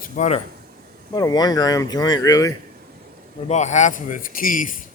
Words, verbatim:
It's about a about a one gram joint, really, but about half of it's keef.